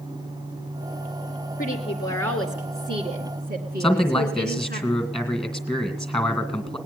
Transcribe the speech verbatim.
Pretty people are always conceited, said Felix. Something like this is true of every experience, however complex.